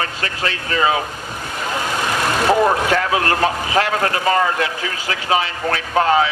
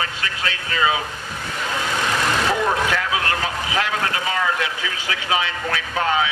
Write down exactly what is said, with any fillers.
six eight zero. For Tabitha DeMars at two six nine point five.